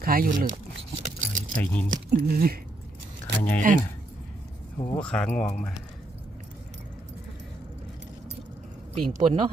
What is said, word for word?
ขายอยู่เลยใส่หินขาใหญ่ด้วยนะโอ้ขางวงมาปิ่งปนเนาะ